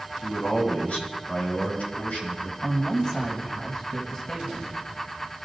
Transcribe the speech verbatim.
You would always buy a large portion of it. On one side of the house, built a stable.